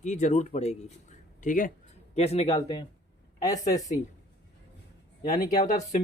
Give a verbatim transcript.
की ज़रूरत पड़ेगी। ठीक है, कैसे निकालते हैं? एस एस सी यानी क्या होता है?